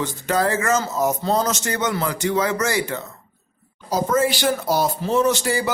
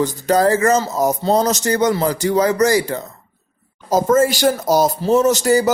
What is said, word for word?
The diagram of monostable multivibrator. Operation of monostable